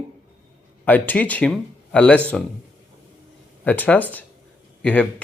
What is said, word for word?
I teach him a lesson. I trust you have